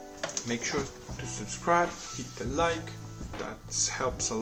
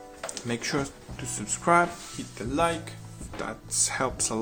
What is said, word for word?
Make sure to subscribe, hit the like, that helps a lot.